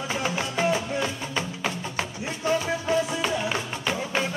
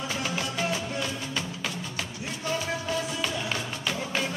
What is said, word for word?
(no speech)